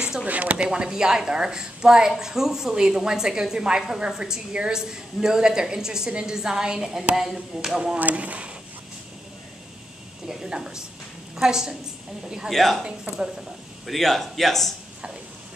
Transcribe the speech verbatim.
still don't know what they want to be either, but hopefully the ones that go through my program for two years know that they're interested in design, and then we'll go on to get your numbers. Questions? Anybody have yeah. anything from both of us? What do you got? Yes.